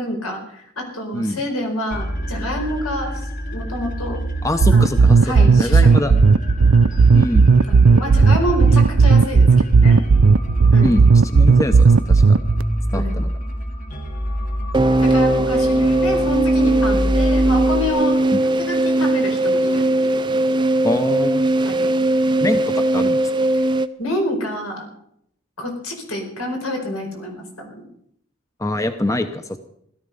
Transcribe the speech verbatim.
文化、あとスウェーデンはじゃがいもがもともと、あ、そっかそっか、じゃがいもだ。うん。まあじゃがいもめちゃくちゃ安いですけどね。うん。七年戦争ですね、確か伝わったのが。じゃがいもが主流で、その次にパンで、まあお米を時々食べる人もいる。お。麺とかってあるんですか？麺がこっち来て一回も食べてないと思います、多分。ああ、やっぱないか、そ